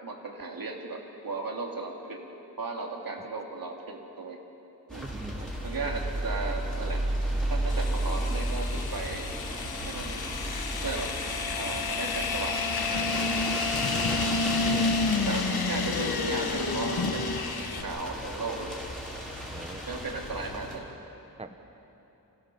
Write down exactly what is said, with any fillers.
หมดปัญหาเรื่องที่แบบกลัวว่าโลกจะร้อนขึ้นเพราะว่าเราต้องการให้โลกมันร้อนขึ้นถูกไหมมันก็อาจจะอะไรถ้าถ้าจะขอในโลกขึ้นไปเพื่อเอาให้แสงสว่างน่าจะเป็นยากเพราะหนาวในโลกก็เป็นอันตรายมากเลยครับ